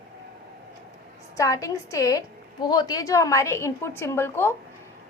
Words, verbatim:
starting state वो होती है जो हमारे इनपुट सिंबल को